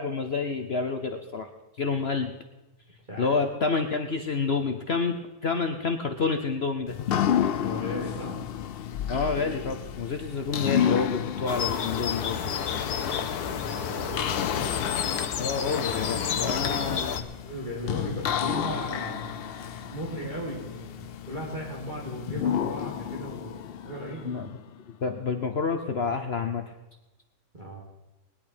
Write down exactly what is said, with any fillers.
هم ازاي بيعملوا كده بصراحه، جيلهم قلب اللي هو بتمن كام كيس اندومي، بكام تمن كام كرتونه اندومي ده. اه غالي طبعا، وزيت الزيتون غالي اللي هو بيحطوه على الاندومي. اه هو مغري قوي، كلها سايحه في بعض وبتجيب بعض كده وحاجه رهيبه. بالمكرونه بتبقى احلى عامه.